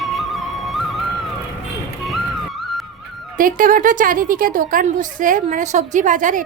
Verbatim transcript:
দেখতে পাচ্ছ চারিদিকে দোকান বসছে, মানে সবজি বাজার।